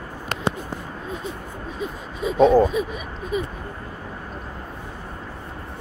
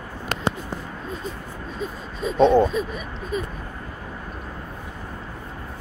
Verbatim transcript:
Oo.